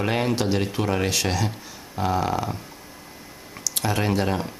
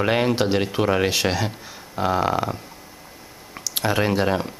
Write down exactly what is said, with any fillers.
lento, addirittura riesce a, a rendere